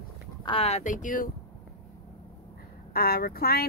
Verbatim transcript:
Uh, they do uh, recline